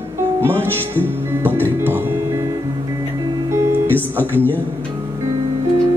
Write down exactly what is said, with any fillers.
Мачты потрепал без огня.